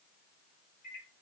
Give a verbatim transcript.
(no speech)